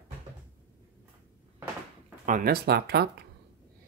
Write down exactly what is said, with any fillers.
On this laptop,